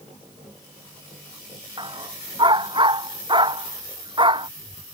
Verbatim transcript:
(no speech)